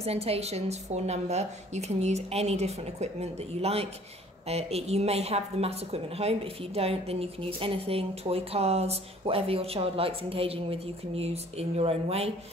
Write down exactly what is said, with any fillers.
Representations for number, you can use any different equipment that you like. Uh, it, you may have the maths equipment at home, but if you don't, then you can use anything, toy cars, whatever your child likes engaging with, you can use in your own way.